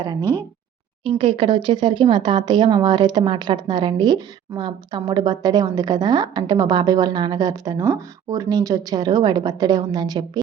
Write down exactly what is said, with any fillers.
అని. ఇంకా ఇక్కడ వచ్చేసరికి మా తాతయ్య, మా వారైతే మాట్లాడుతున్నారండి. మా తమ్ముడు బర్త్‌డే ఉంది కదా! అంటే మా బాబాయ్ వాళ్ళ నాన్నగారు తను. ఊరు నుంచి వచ్చారు. వాడి బర్త్‌డే ఉందని చెప్పి.